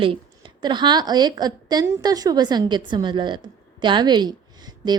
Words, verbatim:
तर हा एक अत्यंत शुभ संकेत समजला जातो. त्यावेळी देव